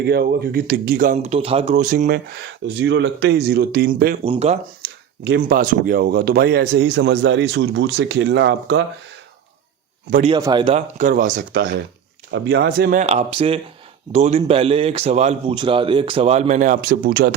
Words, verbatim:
गया होगा क्योंकि तिग्गी का अंक तो था क्रॉसिंग में, तो जीरो लगते ही जीरो तीन पे उनका गेम पास हो गया होगा। तो भाई ऐसे ही समझदारी सूझबूझ से खेलना आपका बढ़िया फ़ायदा करवा सकता है। अब यहाँ से मैं आपसे दो दिन पहले एक सवाल पूछ रहा एक सवाल मैंने आपसे पूछा था